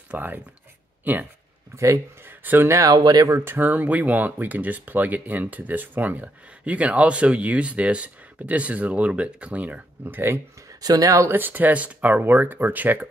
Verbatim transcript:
five n. Okay, so now whatever term we want, we can just plug it into this formula. You can also use this, but this is a little bit cleaner. Okay, so now let's test our work or check